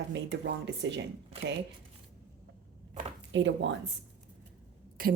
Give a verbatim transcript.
I've made the wrong decision, okay? Eight of Wands.